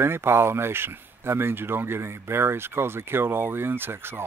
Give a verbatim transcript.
Any pollination. That means you don't get any berries because they killed all the insects off.